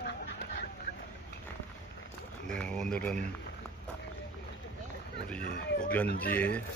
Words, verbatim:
네, 오늘은 우리 우견지